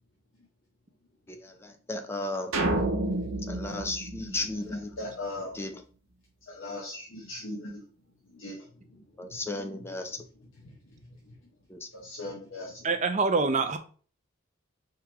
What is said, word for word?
Yeah, I like that. Um, the last YouTube that uh did the last YouTube did concerning the concerning the. Hey, hey, hold on now.